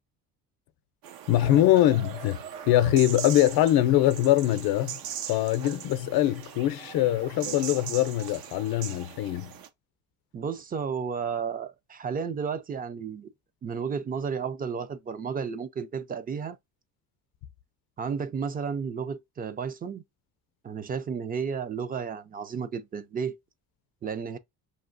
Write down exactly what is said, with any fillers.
محمود، يا أخي أبي أتعلم لغة برمجة، فقلت بسألك وش وش أفضل لغة برمجة أتعلمها الحين؟ بص، هو حاليا دلوقتي يعني من وجهة نظري أفضل لغات البرمجة اللي ممكن تبدأ بيها. عندك مثلا لغة بايثون. أنا شايف إن هي لغة يعني عظيمة جدا. ليه؟ لأن هي